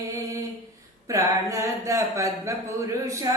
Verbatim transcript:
ಪ್ರಾಣದ ಪದ್ಮಪುರುಷ